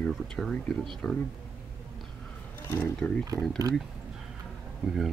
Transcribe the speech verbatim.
Here for Terry, get it started. nine thirty, nine thirty. We got